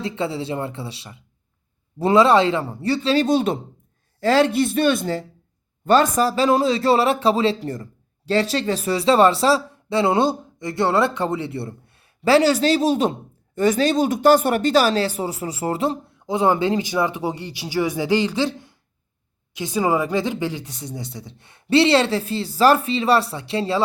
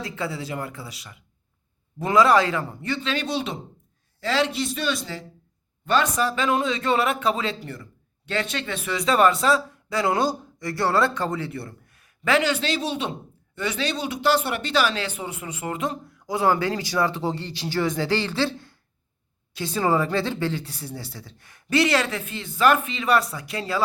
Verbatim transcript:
dikkat edeceğim arkadaşlar. Bunları ayıramam. Yüklemi buldum. Eğer gizli özne varsa ben onu öge olarak kabul etmiyorum. Gerçek ve sözde varsa ben onu öge olarak kabul ediyorum. Ben özneyi buldum. Özneyi bulduktan sonra bir daha ne sorusunu sordum. O zaman benim için artık o ikinci özne değildir. Kesin olarak nedir? Belirtisiz nesnedir. Bir yerde fiil, zarf fiil varsa ken yalan